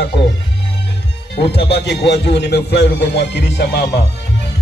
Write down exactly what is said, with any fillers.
utabaki kuwa juu. Nimefurahi ulivyomwakilisha mama.